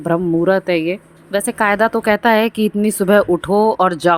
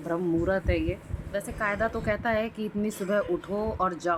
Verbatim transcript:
ब्रह्म मुहूर्त है ये। वैसे कायदा तो कहता है कि इतनी सुबह उठो और जाओ।